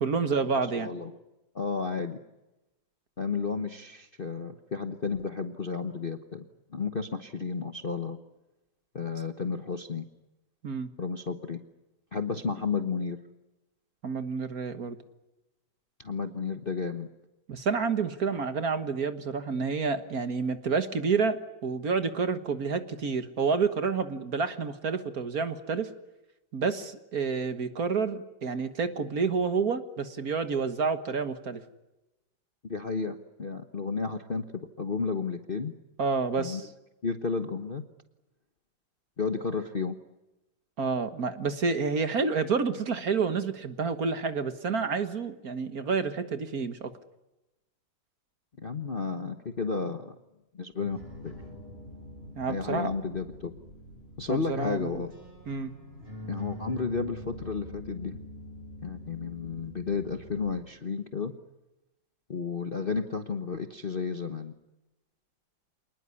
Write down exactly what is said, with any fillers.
كلهم زي بعض سبحان يعني. الله. اه عادي. فاهم اللي هو مش آه، في حد تاني بحبه زي عمرو دياب كده. أنا ممكن اسمع شيرين، أصالة، آه، تامر حسني، امم. رامي صبري. بحب اسمع محمد منير. محمد منير رايق برضه. محمد منير ده جامد. بس انا عندي مشكله مع اغاني عمرو دياب بصراحه، ان هي يعني ما بتبقاش كبيره وبيقعد يكرر كوبليهات كتير. هو بيكررها ب- بلحن مختلف وتوزيع مختلف، بس آه، بيكرر يعني تلاقي كوبليه هو هو بس بيقعد يوزعه بطريقه مختلفه. دي حقيقة، يعني الأغنية حرفيا بتبقى جملة جملتين، اه يعني بس. كتير تلات جملات بيقعد يكرر فيهم. اه ما بس هي هي حلوه، هي برضه بتطلع حلوه والناس بتحبها وكل حاجه، بس انا عايزه يعني يغير الحته دي فيه مش اكتر. يا عم كده كده، بالنسبة لي ما بتفرقش. يعني أي حاجة بصراحه. لعمرو دياب التوب. بس أنا أقول لك حاجة بصراحه. برضه، امم. يعني هو عمرو دياب الفترة اللي فاتت دي، يعني من بداية ألفين وعشرين كده، والأغاني بتاعته ما بقتش زي زمان.